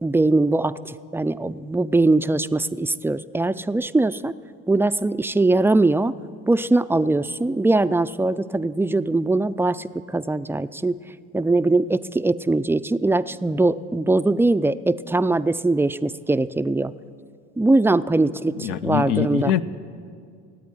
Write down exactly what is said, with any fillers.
beynin bu aktif, yani o, bu beynin çalışmasını istiyoruz. Eğer çalışmıyorsa bu ilaç sana işe yaramıyor, boşuna alıyorsun. Bir yerden sonra da tabii vücudun buna bağışıklık kazanacağı için ya da ne bileyim etki etmeyeceği için ilaç do, dozu değil de etken maddesinin değişmesi gerekebiliyor. Bu yüzden paniklik yani var durumda.